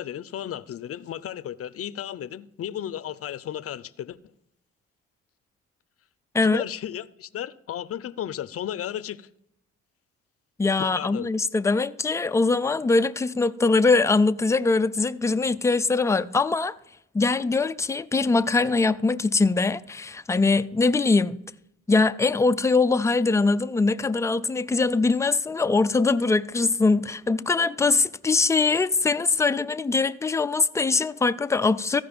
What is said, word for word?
dedim. Sonra ne yaptınız dedim. Makarna koydular. İyi tamam dedim. Niye bunu da altı ayla sonuna kadar açık dedim. Tüm her Evet. şeyi yapmışlar. Altını kısmamışlar. Sonuna kadar açık. Ya ama Makarnanın. işte demek ki o zaman böyle püf noktaları anlatacak, öğretecek birine ihtiyaçları var. Ama gel gör ki bir makarna yapmak için de hani ne bileyim ya en orta yollu haldir, anladın mı? Ne kadar altın yakacağını bilmezsin ve ortada bırakırsın. Bu kadar basit bir şeyi senin söylemenin gerekmiş olması da işin farklı ve absürt